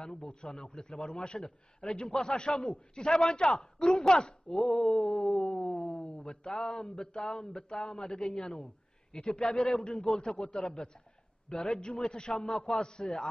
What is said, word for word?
ነው ቦትስዋና ሁለት ለባዶ ማሸነፍ ረጅም ኳስ አሻሙ ሲሳይ ባንጫ ግሩም ኳስ ኦ በጣም በጣም በጣም አደገኛ ነው ኢትዮጵያ ብሔራዊ ቡድን ጎል ተቆጠረበት በረጅሙ የተሻማ ኳስ